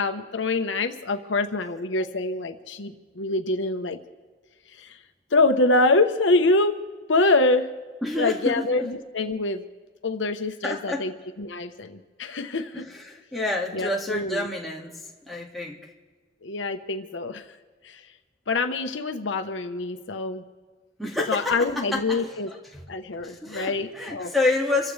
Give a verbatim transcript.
Um, throwing knives, of course not. You're saying like she really didn't like throw the knives at you, but like yeah, there's this thing with older sisters that they pick knives and Yeah, to yeah, assert so dominance, I think. yeah, I think so. But I mean, she was bothering me, so so I was angry at her, right? So So it was